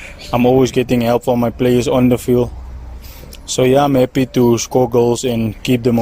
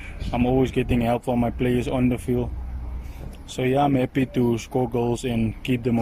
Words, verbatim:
I'm always getting help from my players on the field. So yeah, I'm happy to score goals and keep them